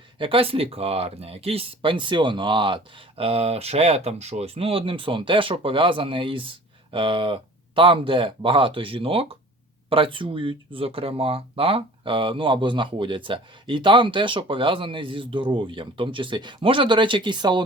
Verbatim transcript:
якась лікарня, якийсь пансіонат, е, ще там щось. Ну, одним словом, те, що пов'язане із е, там, де багато жінок працюють, зокрема, да? е, ну або знаходяться. І там те, що пов'язане зі здоров'ям, в тому числі. Може, до речі, якийсь салон